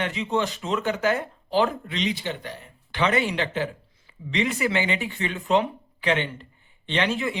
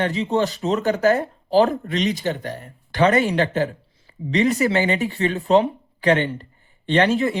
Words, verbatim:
Energy को store करता है और रिलीज करता है। थर्ड है inductor, builds a magnetic field from current, यानी जो